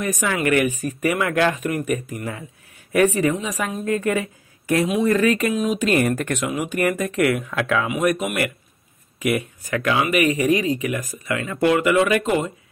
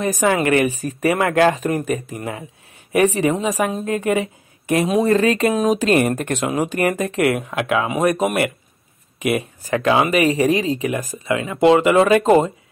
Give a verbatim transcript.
de sangre del sistema gastrointestinal. Es decir, es una sangre que, que es muy rica en nutrientes, que son nutrientes que acabamos de comer, que se acaban de digerir y que la, la vena porta los recoge,